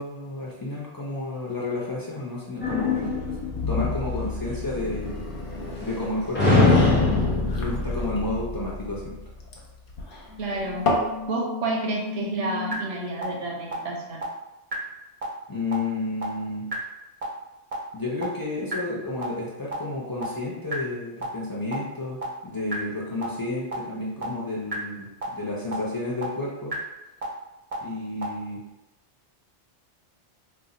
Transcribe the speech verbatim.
al final como la relajación, ¿no? Sino como tomar como conciencia de, de cómo el cuerpo está como en modo automático siempre. Claro. ¿Vos cuál crees que es la finalidad de la meditación? Mm, yo creo que eso de, como de estar como consciente de los pensamientos, de lo que uno siente, también como del, de las sensaciones del cuerpo. Y